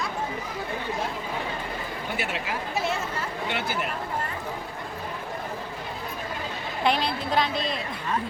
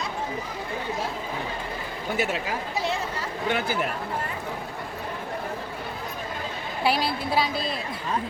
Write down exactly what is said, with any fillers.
Time ఏం తిందిరా అండి.